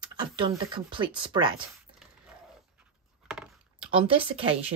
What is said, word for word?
I've done the complete spread. On this occasion,